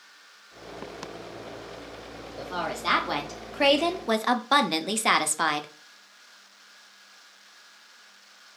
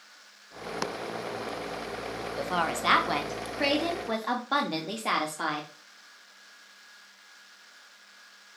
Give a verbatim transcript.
So far as that went, Craven was abundantly satisfied.